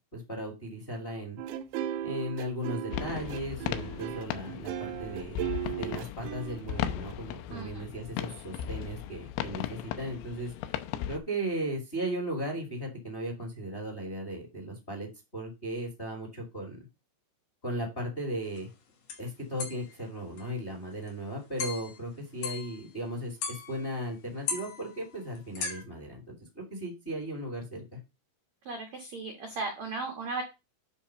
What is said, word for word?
pues para utilizarla en, en algunos detalles o incluso la, la parte de, de las patas del mueble, ¿no? Como, como bien Ujú. decías, esos sostenes que, que necesitan. Entonces, creo que sí hay un lugar y fíjate que no había considerado la idea de, de los pallets porque estaba mucho con, con la parte de, es que todo tiene que ser nuevo, ¿no? Y la madera nueva, pero creo que sí hay, digamos, es, es buena alternativa porque pues al final es madera. Entonces, creo que sí, sí hay un lugar cerca. Claro que sí, o sea, uno uno